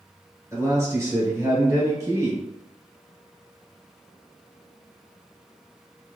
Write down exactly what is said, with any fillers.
At last he said he hadn't any key.